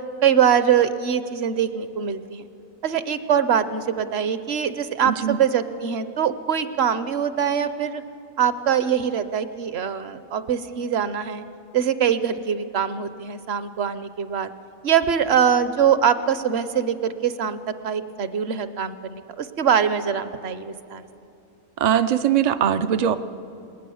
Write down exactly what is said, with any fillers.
कई बार ये चीज़ें देखने को मिलती हैं। अच्छा, एक और बात मुझे बताइए कि जैसे आप जी। सुबह जगती हैं तो कोई काम भी होता है या फिर आपका यही रहता है कि अ, ऑफ़िस ही जाना है? जैसे कई घर के भी काम होते हैं शाम को आने के बाद, या फिर अ, जो आपका सुबह से लेकर के शाम तक का एक शेड्यूल है काम करने का, उसके बारे में ज़रा बताइए विस्तार से? अ, जैसे मेरा आठ बजे ऑ